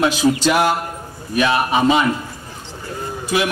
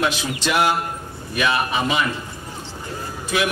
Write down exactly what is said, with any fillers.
mashujaa ya amani. Tuwe